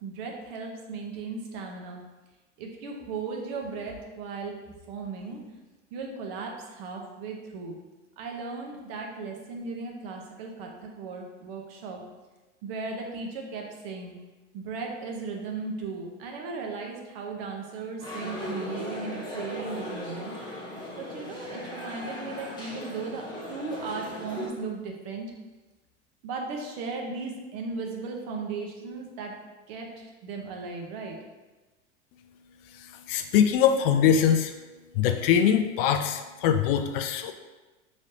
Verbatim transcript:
Breath helps maintain stamina. If you hold your breath while performing, you will collapse halfway through. I learned that lesson during a classical Kathak work- workshop where the teacher kept saying, breath is rhythm too. I never realized how dancers sing to music in the same rhythm. But you know, it reminded me that even though the two art forms look different, but they shared these invisible foundations that kept them alive, right? Speaking of foundations, the training paths for both are so